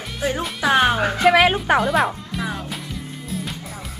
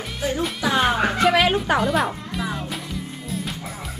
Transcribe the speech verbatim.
เอ้ยลูกเต่าใช่ไหมลูกเต่าหรือเปล่าเต่า